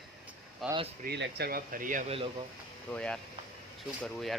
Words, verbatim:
બસ free લેક્ચરમાં ફરીએ અમે લોકો. તો યાર શું કરવું યાર,